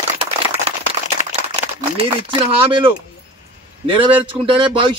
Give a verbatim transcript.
మీరు ఇచ్చిన హామీలు నెరవేర్చుకుంటేనే భవిష్యత్తు